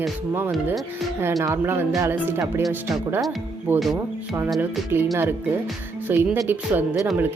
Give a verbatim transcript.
சும்மா வந்து நார்மலாக வந்து அலசிட்டு அப்படியே வச்சிட்டா கூட போதும். ஸோ அந்தளவுக்கு க்ளீனாக இருக்குது. ஸோ இந்த டிப்ஸ் வந்து நம்மளுக்கு